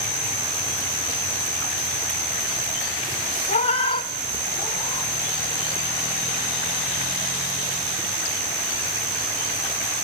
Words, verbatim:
(no speech)